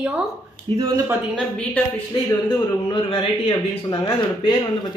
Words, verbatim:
இது வந்து பாத்தீங்கன்னா பீட்டா ஃபிஷ்ல இது வந்து ஒரு இன்னொரு வெரைட்டி அப்படினு சொன்னாங்க. அதோட பேர் வந்து